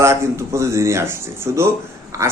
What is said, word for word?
তারা কিন্তু প্রতিদিনই আসছে। শুধু